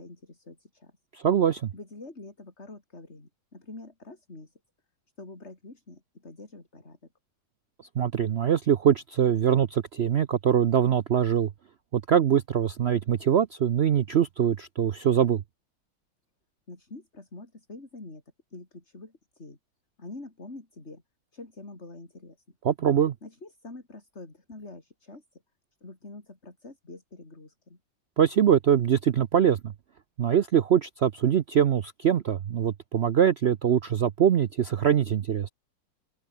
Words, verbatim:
интересует сейчас. Согласен. Выделять для этого короткое время, например, раз в месяц, чтобы убрать лишнее и поддерживать порядок. Смотри, ну а если хочется вернуться к теме, которую давно отложил, вот как быстро восстановить мотивацию, ну и не чувствовать, что все забыл? Начни с просмотра своих заметок или ключевых идей. Они напомнят тебе, чем тема была интересна. Попробую. Начни с самой простой, вдохновляющей части, чтобы втянуться в процесс без перегрузки. Спасибо, это действительно полезно. Ну а если хочется обсудить тему с кем-то, ну вот помогает ли это лучше запомнить и сохранить интерес?